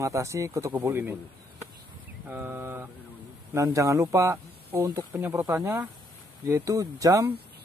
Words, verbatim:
mengatasi kutu kebul ini. Uh, dan jangan lupa untuk penyemprotannya yaitu jam